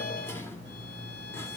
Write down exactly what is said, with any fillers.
(no speech)